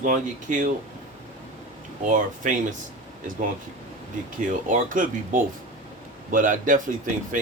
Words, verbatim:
going to get killed, or Famous is going to get killed, or it could be both. But I definitely think Famous